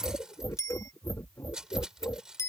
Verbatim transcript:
(no speech)